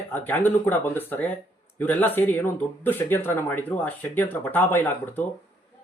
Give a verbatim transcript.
ಆ ಗ್ಯಾಂಗನ್ನು ಕೂಡ ಬಂಧಿಸ್ತಾರೆ. ಇವರೆಲ್ಲ ಸೇರಿ ಏನೋ ಒಂದು ದೊಡ್ಡ ಷಡ್ಯಂತ್ರನ ಮಾಡಿದ್ರು. ಆ ಷಡ್ಯಂತ್ರ ಬಟಾಬೈಲಾಗ್ಬಿಡ್ತು.